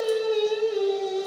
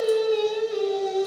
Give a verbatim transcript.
(no speech)